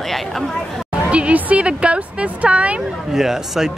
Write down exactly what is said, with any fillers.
I am. Did you see the ghost this time? Yes, I